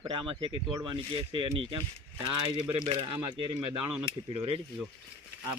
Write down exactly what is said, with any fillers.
આપણે આમાં છે કે તોડવાની કે છે નહીં કેમ આ જે બરાબર આમાં કેરીમાં દાણો નથી પીડ્યો રેડી જો આ